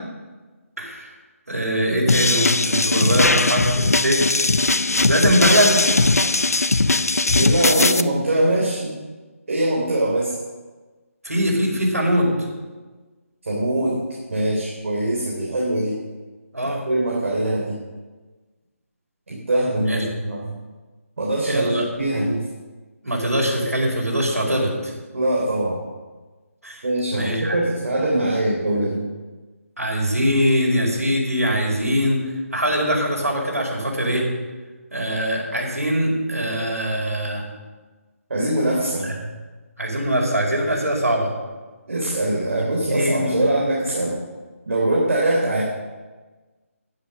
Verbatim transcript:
ايه تاني ممكن تغير حرف التاني؟ لازم بلد. لا أي منطقة ماشي، أي منطقة بس. في في في ثمود. ثمود ماشي، كويسة دي، حلوة دي. اه أحترمك عليها دي، جبتها من دي. ماشي. ما أقدرش أغلط يلا، فيها دي. ما تقدرش تتكلم، ما تقدرش تعترض. لا طبعا. ماشي، ماشي. هحسبك تتعادل معايا الجولة دي. عايزين يا سيدي، عايزين احاول اجيب لك حاجه صعبه كده عشان خاطر ايه. آه عايزين آه عايزين منافسة. عايزين منافسه، عايزين اسئله صعبه. اسأل، بص أصعب ايه سؤال عندك اسأله، لو ردت عليها تعالى.